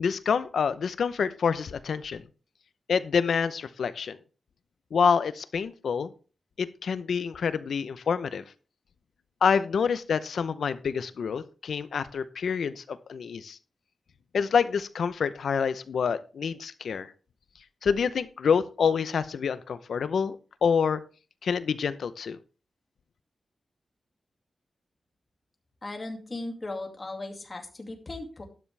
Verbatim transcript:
Discom- uh, discomfort forces attention. It demands reflection. While it's painful, it can be incredibly informative. I've noticed that some of my biggest growth came after periods of unease. It's like discomfort highlights what needs care. So, do you think growth always has to be uncomfortable, or can it be gentle too? I don't think growth always has to be painful.